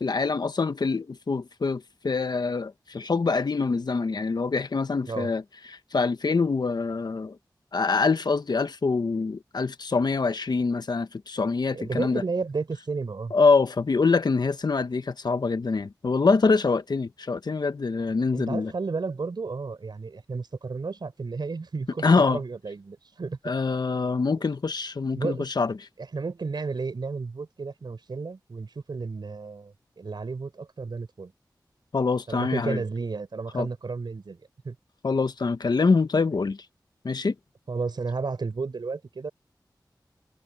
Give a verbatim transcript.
في العالم اصلا في ال- في في في في حقبه قديمه من الزمن، يعني اللي هو بيحكي مثلا اه. في في ألفين و ألف قصدي ألف و ألف وتسعمية وعشرين مثلا في التسعميات الكلام بداية ده. اللي هي بداية السينما، اه. اه فبيقول لك ان هي السينما قد ايه كانت صعبه جدا يعني. والله طارق شوقتني شوقتني بجد انت عارف، ننزل. خلي بالك برضو، اه يعني احنا ما استقرناش في النهاية نخش في اه عربي ولا انجلش. آه، ممكن نخش ممكن نخش بص، عربي. احنا ممكن نعمل ايه، نعمل فوت كده احنا والشلة، ونشوف اللي اللي عليه فوت اكتر ده ندخل. خلاص طالما تمام كده يا كده حبيبي. نازلين يعني، طالما خ- خدنا قرار ننزل يعني. خلاص تمام كلمهم طيب وقول لي. ماشي. خلاص، انا هبعت الفوت دلوقتي كده.